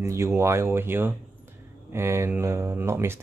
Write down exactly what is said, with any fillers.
U I over here and uh, not mistake